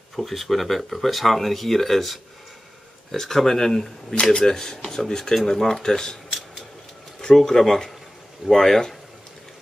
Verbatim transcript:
focus going a bit, but what's happening here is it's coming in via this, somebody's kindly marked this programmer wire,